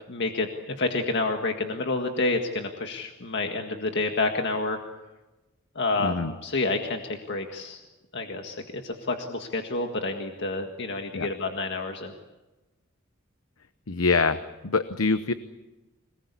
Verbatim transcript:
make it if I take an hour break in the middle of the day, it's gonna push my end of the day back an hour. Um, Mhm. so yeah, I can take breaks, I guess. Like it's a flexible schedule, but I need the you know, I need to Yeah. get about nine hours in. Yeah, but do you feel